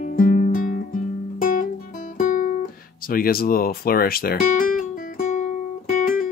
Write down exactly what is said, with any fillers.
So he gets a little flourish there.